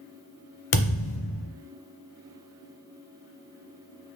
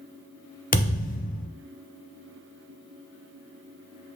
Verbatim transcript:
(no speech)